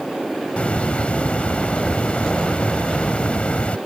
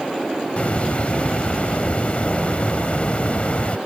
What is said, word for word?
(no speech)